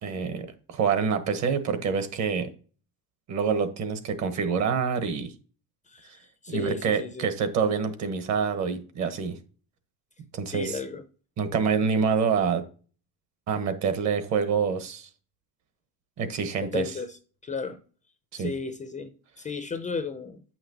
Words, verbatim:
eh, jugar en la P C porque ves que luego lo tienes que configurar y, y Sí, ver sí, sí, que, que sí. esté todo bien optimizado y, y así. Sí, Entonces, algo. nunca me he animado a, a meterle juegos exigentes. Potentes, claro. Sí. Sí, sí, sí. Sí, yo tuve como.